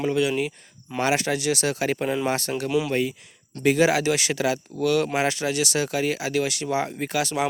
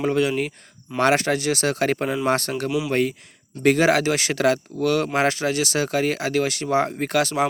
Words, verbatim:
अंमलबजावणी महाराष्ट्र राज्य सहकारी पणन महासंघ मुंबई बिगर आदिवासी क्षेत्रात व महाराष्ट्र राज्य सहकारी आदिवासी विकास